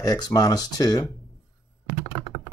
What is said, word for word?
x minus two